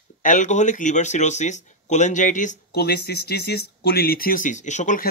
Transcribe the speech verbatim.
alcoholic liver cirrhosis, কোলেনজাইটিস, কোলেসিস্টিসিস, কোলিলিথিওসিস এ সকল